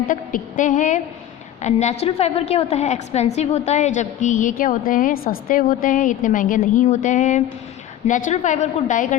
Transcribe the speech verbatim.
तक टिकते हैं। नेचुरल फाइबर क्या होता है, एक्सपेंसिव होता है, जबकि ये क्या होते हैं, सस्ते होते हैं, इतने महंगे नहीं होते हैं। नेचुरल फाइबर को डाई